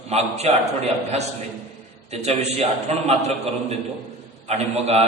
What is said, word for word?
मागच्या आठवडे अभ्यासले त्याच्याविषयी आठवण मात्र करून देतो आणि मग